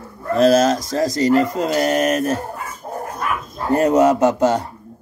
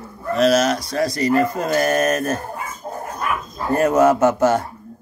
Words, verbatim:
Voilà, ça c'est une femelle. Viens voir papa.